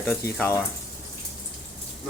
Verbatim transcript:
ตัวสีขาวอ่ะ